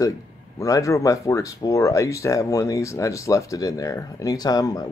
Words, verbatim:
When I drove my Ford Explorer, I used to have one of these, and I just left it in there. Anytime my